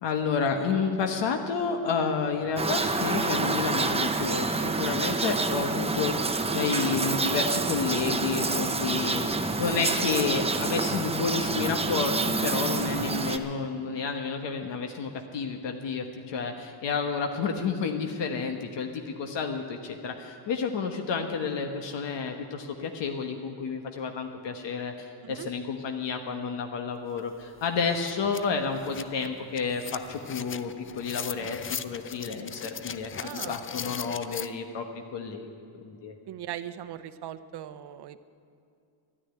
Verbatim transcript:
Allora, in passato, uhm, in realtà sì, devo dire abbastanza sì. Sicuramente ho avuto dei diversi colleghi con cui non è che avessimo buonissimi rapporti, però non è nemmeno non era nemmeno che ave ne avessimo cattivi per dirti, cioè erano rapporti un po' indifferenti, cioè il tipico saluto, eccetera. Invece ho conosciuto anche delle persone piuttosto piacevoli, con cui mi faceva tanto piacere Mh-mh. essere in compagnia quando andavo al lavoro. Adesso è da un po' di tempo che faccio più piccoli lavoretti come freelancer, quindi ecco, di Ah, fatto non ho veri e propri colleghi, quindi Quindi hai diciamo risolto i